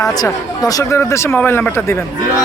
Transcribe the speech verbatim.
আচ্ছা, দর্শকদের উদ্দেশ্যে মোবাইল নাম্বারটা দিবেন।